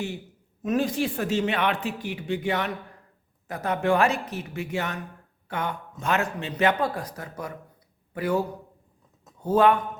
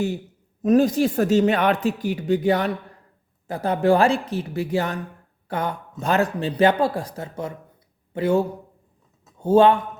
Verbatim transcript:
उन्नीसवीं सदी में आर्थिक कीट विज्ञान तथा व्यवहारिक कीट विज्ञान का भारत में व्यापक स्तर पर प्रयोग हुआ